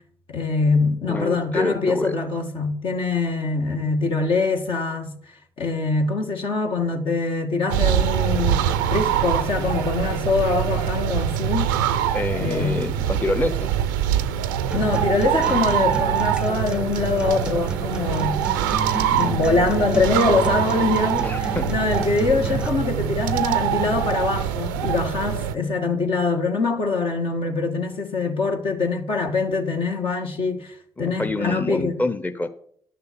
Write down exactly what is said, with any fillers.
Eh, no, perdón, Ah, qué, Canopy qué es otra bueno. cosa. Tiene eh, tirolesas. Eh, ¿cómo se llama cuando te tirás de un risco? O sea, como con una soga vas bajando así. Eh, Eh, con tirolesa. no, tirolesa es como de, con una soga de un lado a otro, vas como volando entre medio de los árboles, digamos. No, el que digo yo es como que te tirás de un acantilado para abajo y bajás ese acantilado, pero no me acuerdo ahora el nombre, pero tenés ese deporte, tenés parapente, tenés bungee, Uf, tenés hay un canopy. montón de cosas.